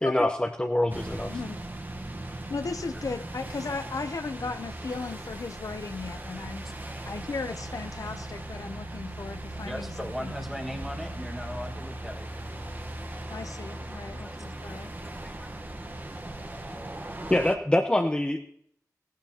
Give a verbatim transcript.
enough, like the world is enough. Well, this is good, because I, I, I haven't gotten a feeling for his writing yet, and I'm, I hear it's fantastic, but I'm looking forward to finding it. Yes, but one has my name on it, and you're not allowed to look at it. I see. All right, let's just try it. Yeah, that, that one, the